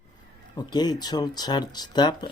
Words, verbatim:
Okay, it's all charged up